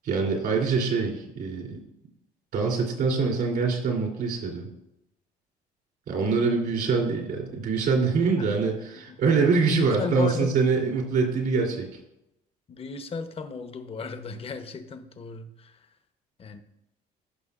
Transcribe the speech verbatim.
Yani ayrıca şey, e, dans ettikten sonra insan gerçekten mutlu hissediyor. Ya onlara bir büyüsel değil yani. Büyüsel demeyeyim de hani öyle bir gücü var. Büyüsel bu Dansın arada seni mutlu ettiği bir gerçek. büyüsel tam oldu bu arada gerçekten doğru. Yani